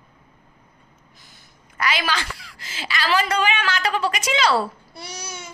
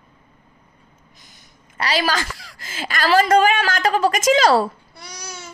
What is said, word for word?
I মা, এমন দুবার মা তোকে বকেছিল?